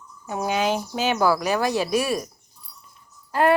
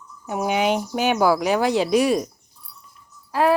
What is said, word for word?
ทำไงแม่บอกแล้วว่าอย่าดื้อเออ